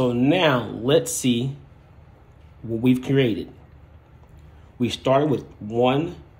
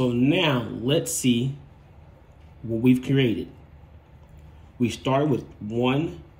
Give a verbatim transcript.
So now let's see what we've created. We started with one